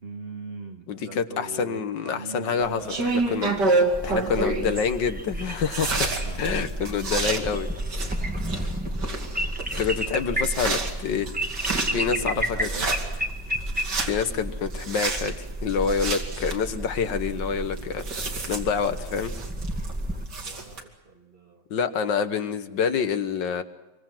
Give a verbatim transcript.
إمم، ودي كانت برضه أحسن أحسن حاجة حصلت، إحنا Chewing كنا apple إحنا كنا popcorn. متدلعين جدًا كنا متدلعين أوي. أنت كنت بتحب الفسحة والّا كنت إيه؟ في ناس أعرفها كده، في ناس كانت ما بتحبهاش عادي، اللي هو يقول لك الناس الدحيحة دي اللي هو يقول لك إحنا بنضيّع وقت، فاهم؟ لأ، أنا بالنسبة لي ال